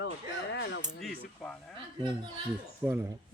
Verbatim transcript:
ยี่สิบกว่าแล้วอืมยี่สิบกว่าแล้ว